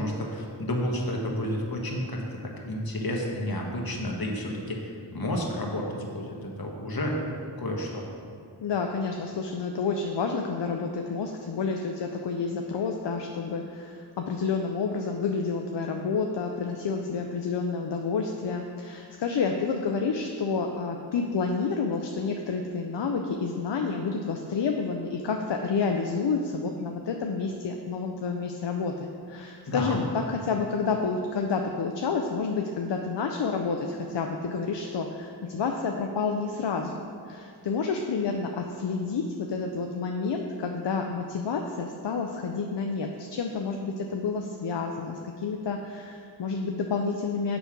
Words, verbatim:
потому что думал, что это будет очень как-то так интересно, необычно, да и все-таки мозг работать будет, это уже кое-что. Да, конечно, слушай, ну это очень важно, когда работает мозг, тем более, если у тебя такой есть запрос, да, чтобы определенным образом выглядела твоя работа, приносила тебе определенное удовольствие. Скажи, а ты вот говоришь, что а, ты планировал, что некоторые твои навыки и знания будут востребованы и как-то реализуются вот на вот этом месте, новом твоем месте работы. Скажи, Да. ну так хотя бы когда, полу- когда-то получалось, может быть, когда ты начал работать хотя бы, ты говоришь, что мотивация пропала не сразу. Ты можешь примерно отследить вот этот вот момент, когда мотивация стала сходить на нет? С чем-то, может быть, это было связано, с какими-то, может быть, дополнительными